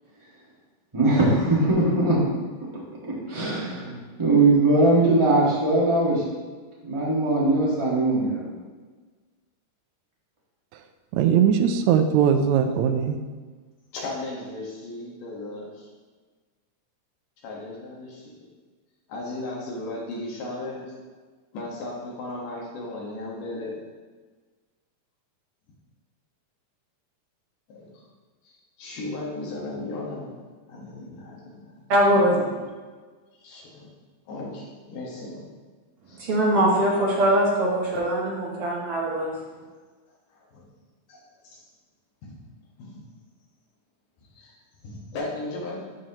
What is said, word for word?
امیدوارم که نقشدار نباشی. من مانی و صمیم رو میرم. مگه میشه سایت باز نکنی؟ چالش داشتی داداش؟ چالش نداشتی؟ از این لحظه به بعد دیگه شبه. من ثبت میکنم اکت مانی هم بره. چی اومد میزدم یادم من نردم. اوکی مرسی من. تیم مافیا خوشحال از کاپو شدن هوتن هر بازی. بعد اینجا من